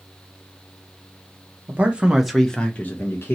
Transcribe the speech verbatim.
Apart from our three factors of indication,